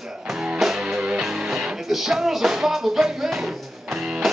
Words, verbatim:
In the shadows of Father, baby.